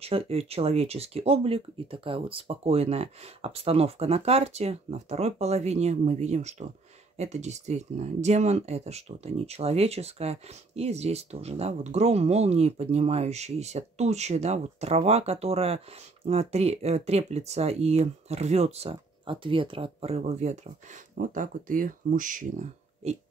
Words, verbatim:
человеческий облик и такая вот спокойная обстановка на карте. На второй половине мы видим, что это действительно демон, это что-то нечеловеческое. И здесь тоже, да, вот гром, молнии, поднимающиеся тучи, да, вот трава, которая треплется и рвется от ветра, от порыва ветра. Вот так вот и мужчина. И